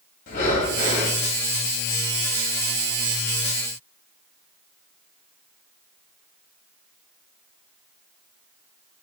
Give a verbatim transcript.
(no speech)